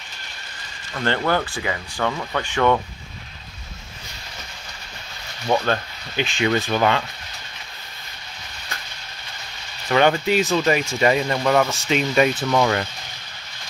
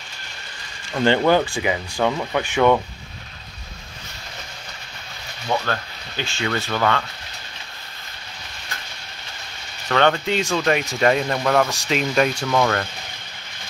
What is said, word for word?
and then it works again. So I'm not quite sure what the issue is with that. So we'll have a diesel day today, and then we'll have a steam day tomorrow.